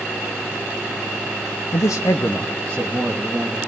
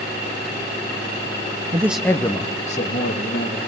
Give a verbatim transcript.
It is ergonomic. So more,